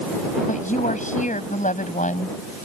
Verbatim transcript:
But you are here, beloved one.